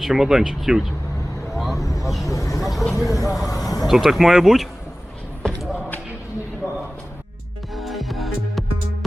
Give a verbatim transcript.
Чемоданчик Хілті. То так має бути?